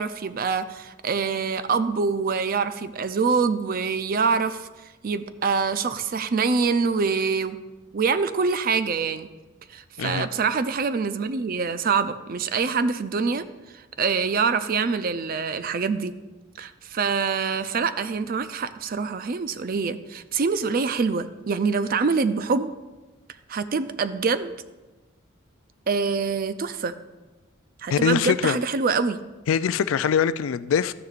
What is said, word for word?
يعرف يبقى آه، أب، ويعرف يبقى زوج، ويعرف يبقى شخص حنين و... ويعمل كل حاجة يعني. مهم. فبصراحة دي حاجة بالنسبة لي صعبة، مش أي حد في الدنيا آه، يعرف يعمل ال- الحاجات دي. ف... فلا، هي انت معاك حق بصراحة، هي مسؤولية، بس هي مسؤولية حلوة يعني لو اتعملت بحب هتبقى بجد آه، تحفة، هي دي هتبقى بجد الفكرة، حاجة حلوة قوي. هي دي الفكرة، خلي بالك ان الدافع